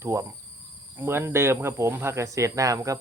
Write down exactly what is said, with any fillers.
ท่วมเหมือนเดิมครับผมภาคเกษตรน้ำครับ